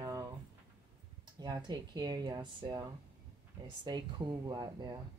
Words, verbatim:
Y'all, y'all take care of yourself and stay cool out there.